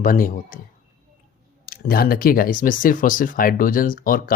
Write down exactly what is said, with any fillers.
बने होते हैं। ध्यान रखिएगा, इसमें सिर्फ और सिर्फ हाइड्रोजन और